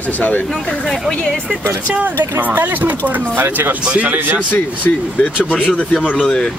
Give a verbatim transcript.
Se sabe. Nunca se sabe. Oye, este techo vale. de cristal Vamos. es muy porno. ¿eh? Vale, chicos, ¿podéis sí, salir ya? Sí, sí, sí. De hecho, por ¿Sí? eso decíamos lo de...